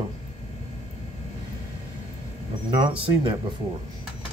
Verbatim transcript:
I've not seen that before.